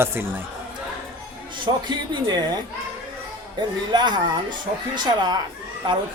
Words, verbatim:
আছিল নাই সখী বিনে এর লীলাহান সখী ছাড়া কারো